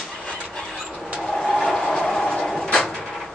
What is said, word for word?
(no speech)